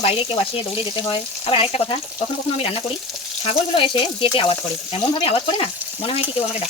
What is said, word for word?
বাইরে কেউ আসে দৌড়ে যেতে হয়। আবার আরেকটা কথা, কখনো কখনো আমি রান্না করি, ছাগলগুলো এসে গেটে আওয়াজ করে, এমনভাবে আওয়াজ করে না মনে হয় কি কেউ আমাকে